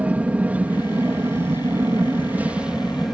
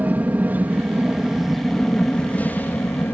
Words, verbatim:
(no speech)